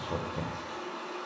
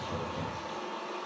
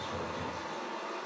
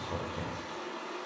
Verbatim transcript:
Okay.